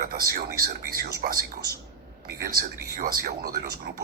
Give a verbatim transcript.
hidratación y servicios básicos. Miguel se dirigió hacia uno de los grupos